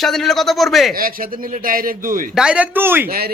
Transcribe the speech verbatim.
একসাথে নিলে কত পড়বে? একসাথে নিলে ডাইরেক্ট দুই। ডাইরেক্ট দুই।